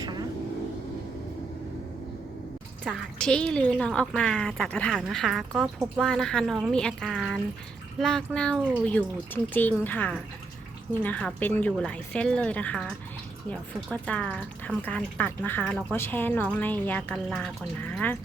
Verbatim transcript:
จากที่ลื้อน้องออกมาจากกระถางนะคะก็พบว่านะคะน้องมีอาการรากเน่าอยู่จริงๆค่ะนี่นะคะเป็นอยู่หลายเส้นเลยนะคะเดี๋ยวฟุกก็จะทำการตัดนะคะแล้วก็แช่น้องในยากันราก่อนนะ